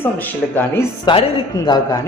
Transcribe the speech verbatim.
సమస్యలు కానీ శారీరకంగా కానీ